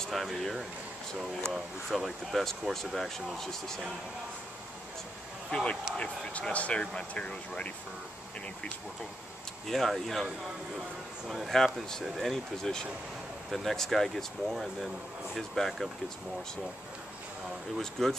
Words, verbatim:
time of year, and so uh, we felt like the best course of action was just the same. So I feel like if it's necessary, Montero is ready for an increased workload. Yeah, you know, when it happens at any position, the next guy gets more, and then his backup gets more. So uh, it was good